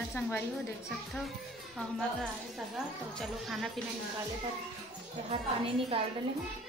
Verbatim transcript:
संगवारी हो देख सकते हो और हमारा है सगा। तो चलो खाना पीना निकाले पर हाथ पानी निकाल देने हैं।